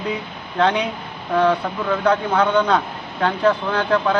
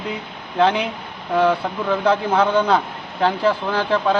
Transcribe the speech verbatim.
याने सद्गुरू रविदासजी महाराजांना त्यांच्या सोन्याच्या पारा